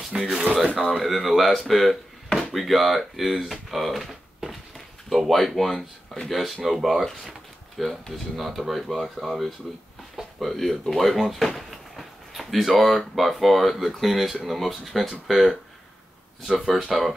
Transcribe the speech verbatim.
Sneakerville dot com. And then the last pair we got is uh, the white ones. I guess no box. Yeah, this is not the right box, obviously. But yeah, the white ones. These are by far the cleanest and the most expensive pair. It's the first time I've